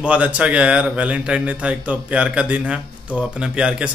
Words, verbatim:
बहुत अच्छा गया यार। वैलेंटाइन डे था, एक तो प्यार का दिन है, तो अपने प्यार के